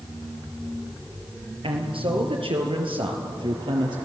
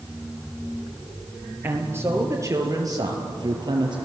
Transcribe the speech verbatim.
And so the children sung through Clemens